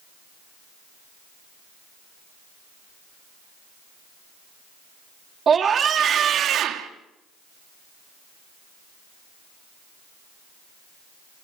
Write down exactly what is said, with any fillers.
(no speech)